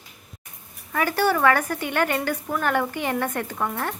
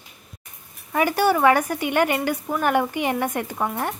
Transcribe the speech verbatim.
அடுத்து ஒரு வடை சட்டியில் ரெண்டு ஸ்பூன் அளவுக்கு எண்ணெய் சேர்த்துக்கோங்க.